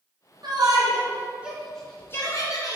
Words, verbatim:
(no speech)